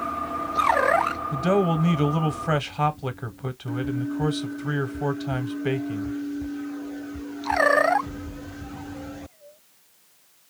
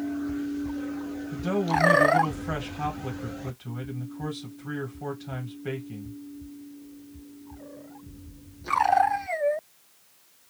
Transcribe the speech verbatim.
The dough will need a little fresh hop liquor put to it in the course of three or four times baking.